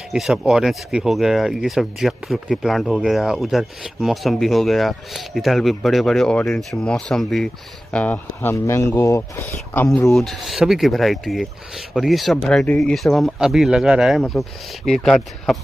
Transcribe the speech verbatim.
ये सब ऑरेंज की हो गया, ये सब जैक फ्रूट की प्लांट हो गया, उधर मौसम भी हो गया, इधर भी बड़े बड़े ऑरेंज, मौसम भी, मैंगो, अमरूद, सभी की वैरायटी है। और ये सब वैरायटी ये सब हम अभी लगा रहा है, मतलब एक आध